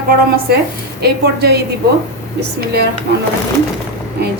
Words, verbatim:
গরম আছে এই পর্যায়ে দিব বিসমিল্লাহির রহমানির রহিম। এই